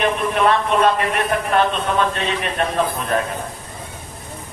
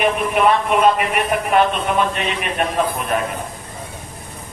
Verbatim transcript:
अब्दुल कलाम को लाके दे सकता है तो समझ जाइए कि जन्नत हो जाएगा।